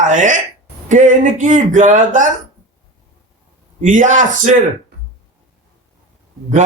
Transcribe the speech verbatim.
है कि इनकी गर्दन या सिर